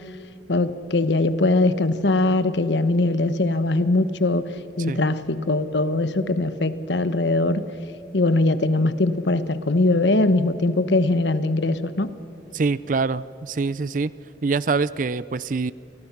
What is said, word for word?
que ya yo pueda descansar, que ya mi nivel de ansiedad baje mucho, el Sí. tráfico, todo eso que me afecta alrededor, y bueno, ya tenga más tiempo para estar con mi bebé al mismo tiempo que generando ingresos, ¿no? Sí, claro, sí, sí, sí. Y ya sabes que, pues, si